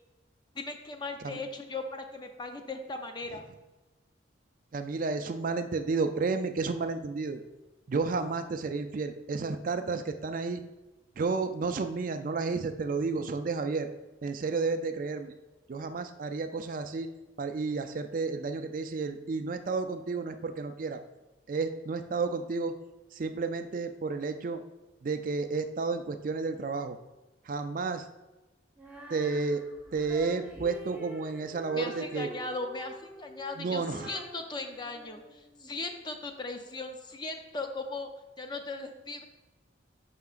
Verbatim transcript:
Dime qué mal te he Cam- hecho yo para que me pagues de esta manera. Camila, es un malentendido, créeme que es un malentendido. Yo jamás te seré infiel. Esas cartas que están ahí, yo no son mías, no las hice, te lo digo, son de Javier. En serio debes de creerme. Yo jamás haría cosas así para, y hacerte el daño que te hice. Y, el- y no he estado contigo, no es porque no quiera. He- no he estado contigo simplemente por el hecho de que he estado en cuestiones del trabajo. Jamás te, te he puesto como en esa Me labor has de que engañado, me has engañado y yo no, no. siento tu engaño, siento tu traición, siento como ya no te despierto.